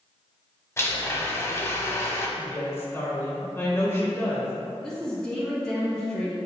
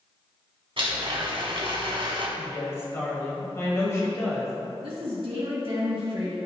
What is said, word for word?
Get started. I know she does. This is data demonstrated